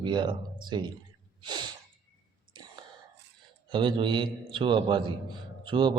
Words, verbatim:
બ્યાસી. હવે જોઈએ ચોપાજી. ચોપાજી